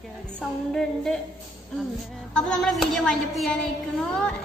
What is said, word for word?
Sound ഉണ്ട്. അപ്പോൾ നമ്മുടെ വീഡിയോ വൈൻഡപ്പ് ചെയ്യാനായിരിക്കുന്നു.